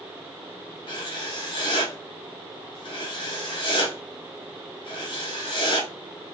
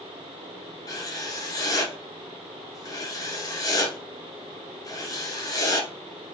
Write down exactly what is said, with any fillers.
(no speech)